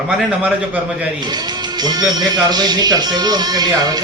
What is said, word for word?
permanent हमारे जो कर्मचारी है उन पर हमने कार्रवाई नहीं करते हुए उनके लिए आवेदन